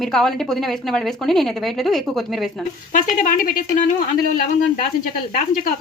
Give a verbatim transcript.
మీరు కావాలంటే పుదీనా వేసుకునే వాళ్ళు వేసుకోండి. నేనైతే వేయట్లేదు, ఎక్కువ కొత్తిమీర వేస్తున్నాను. ఫస్ట్ అయితే బాండి పెట్టేస్తున్నాను. అందులో లవంగం, దాల్చిన చెక్క దాల్చిన చెక్క